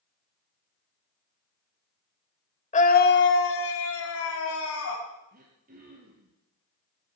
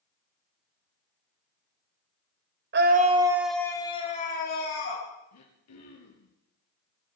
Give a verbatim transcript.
(no speech)